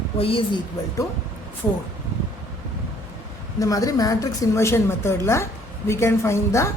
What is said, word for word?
Y is equal to four. இந்த மாதிரி matrix inversion மெத்தடில் we can find the